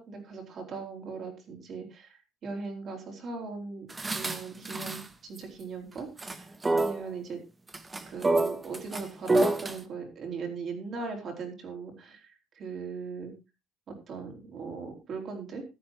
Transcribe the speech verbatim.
데 가서 받아온 거라든지 여행 가서 사온 아니면 기념 진짜 기념품 아니면 이제 그 어디 가서 받아왔다는 거에 아니 아니 옛날에 받은 좀 그 어떤 뭐 물건들